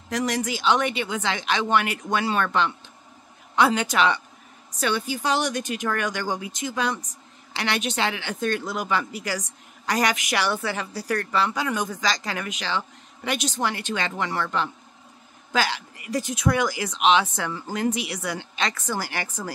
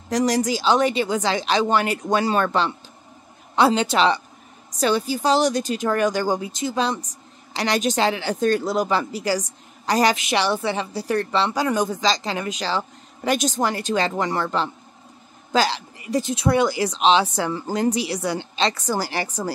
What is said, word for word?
then Lindsay, all I did was I, I wanted one more bump on the top. So if you follow the tutorial, there will be two bumps, and I just added a third little bump because I have shells that have the third bump. I don't know if it's that kind of a shell, but I just wanted to add one more bump. But the tutorial is awesome. Lindsay is an excellent, excellent